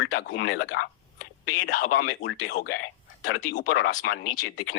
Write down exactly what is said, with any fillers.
उल्टा घूमने लगा। पेड़ हवा में उल्टे हो गए, धरती ऊपर और आसमान नीचे दिखने